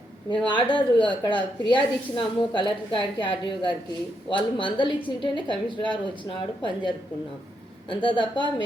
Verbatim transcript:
మేము ఆర్డర్ అక్కడ ఫిర్యాదు ఇచ్చినాము కలెక్టర్ గారికి, ఆర్డీఓ గారికి. వాళ్ళు మందలు ఇచ్చింటేనే కమిషనర్ గారు వచ్చినాడు, పని జరుపుకున్నాం. అంత తప్ప